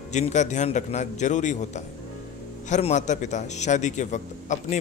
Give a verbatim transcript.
जिनका ध्यान रखना जरूरी होता है। हर माता पिता शादी के वक्त अपने